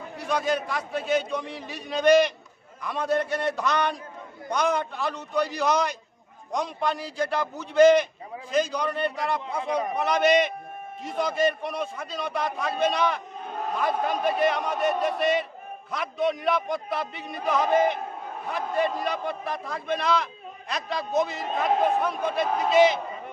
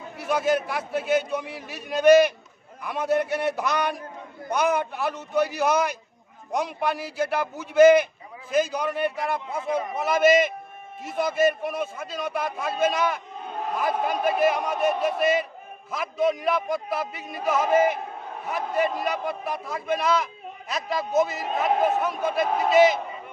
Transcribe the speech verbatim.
কৃষকের কাছ থেকে জমি লিজ নেবে। আমাদের এখানে ধান, পাট, আলু তৈরি হয়। কোম্পানি যেটা বুঝবে সেই ধরনের তারা ফসল ফলাবে। কৃষকের কোনো স্বাধীনতা থাকবে না। মাঝখান থেকে আমাদের দেশের খাদ্য নিরাপত্তা বিঘ্নিত হবে, খাদ্যের নিরাপত্তা থাকবে না। একটা গভীর খাদ্য সংকটের দিকে